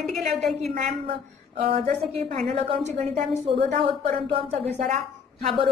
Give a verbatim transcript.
केले होते की मॅम जसं की फायनल अकाउंटची गणिते आम्ही सोडवत आहोत, परंतु आमचा घसारा हा बरोबर